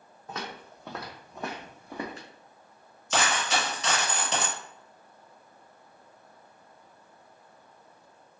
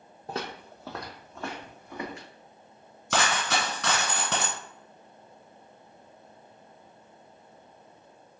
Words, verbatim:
(no speech)